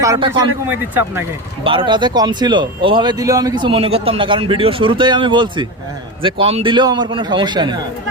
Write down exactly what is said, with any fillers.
বারোটা কম কমাই দিচ্ছে আপনাকে, বারোটাতে কম ছিল, ওভাবে দিলেও আমি কিছু মনে করতাম না, কারণ ভিডিও শুরুতেই আমি বলছি যে কম দিলেও আমার কোনো সমস্যা নেই।